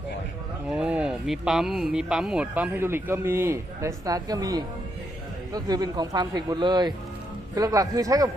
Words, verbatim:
โอ้มีปั๊มมีปั๊มหมดปั๊มไฮดรอลิกก็มีไดสตาร์ทก็มีก็คือเป็นของฟาร์มเทคหมดเลยคือหลักๆคือใช้กับ